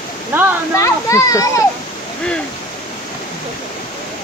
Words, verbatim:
No, no.